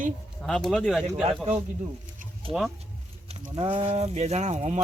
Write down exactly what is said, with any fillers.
હા બોલો દેવાજી વાત કહું કીધું કોણ મને બે જણા હોમ